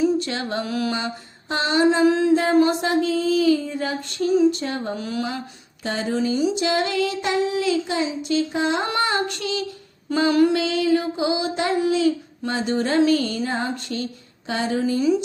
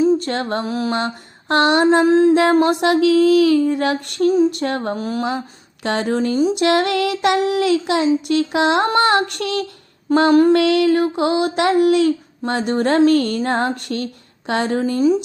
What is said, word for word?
కరుణించవమ్మ ఆనందమొసగి రక్షించవమ్మ కరుణించవే తల్లి కంచి కామాక్షి మమ్మేలుకో తల్లి మధుర మీనాక్షి కరుణించ